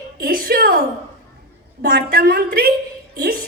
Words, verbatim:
এসো বার্তামন্ত্রী এসে